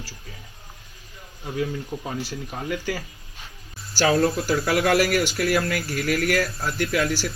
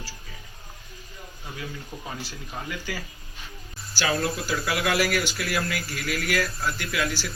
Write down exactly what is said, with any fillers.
चुके हैं। अभी हम इनको पानी से निकाल लेते हैं। चावलों को तड़का लगा लेंगे। उसके लिए हमने घी ले लिया है, आधी प्याली से